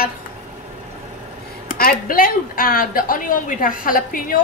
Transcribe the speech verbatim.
I blend uh, the onion with a jalapeno